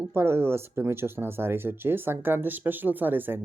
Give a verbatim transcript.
Super! Super! మీరు చూస్తున్న సారీస్ వచ్చి సంక్రాంతి స్పెషల్ సారీస్ అండి.